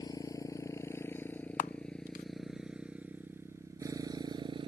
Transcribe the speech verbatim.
(no speech)